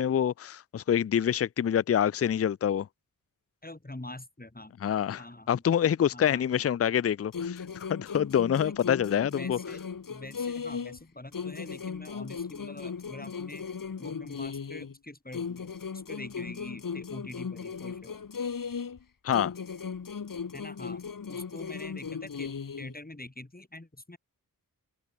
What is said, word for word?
वो उसको एक दिव्य शक्ति मिल जाती है, आग से नहीं जलता वो। अरे वो ब्रह्मास्त्र, हाँ। हाँ, हाँ अब तुम एक उसका हाँ एनिमेशन उठा के देख लो तो दोनों में पता चल जाएगा तुमको। वैसे वैसे हाँ वैसे फर्क तो है, लेकिन मैं ऑनेस्टली मतलब अगर अगर आपने वो ब्रह्मास्त्र उसके उस पर उस पर देखी होगी, ओटीटी पर ही फॉर श्योर, हाँ है ना। हाँ, उसको मैंने देखा था, थिएटर में देखी थी, एंड उसमें